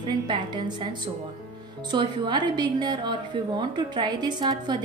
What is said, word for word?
different patterns and so on. So if you are a beginner or if you want to try this art for the